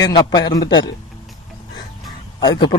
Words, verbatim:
எங்க அப்பா இறந்துட்டாரு. அதுக்கப்புறம்